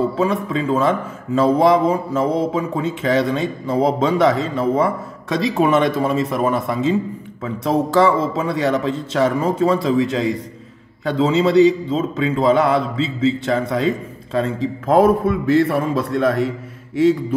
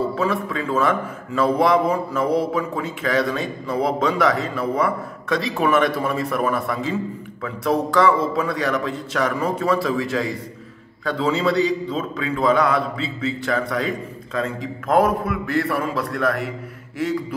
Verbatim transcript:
ओपनच print होणार. नववा नववा ओपन कोणी खेळायचं नाही, नववा बंद आहे. नववा कधी खोलणार आहे तुम्हाला मी सर्वांना सांगीन, पण चौका ओपनच यायला पाहिजे. चार नऊ किंवा चव्वेचाळीस ह्या दोन्हीमध्ये एक जोड प्रिंट व्हायला आज बिग बिग चान्स आहे, कारण की पॉवरफुल बेस आणून बसलेला आहे. एक